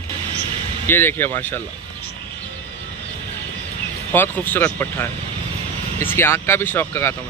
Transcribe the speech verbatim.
ये देखिए माशाल्लाह बहुत खूबसूरत पट्ठा है। इसकी आँख का भी शौक कराता हूँ।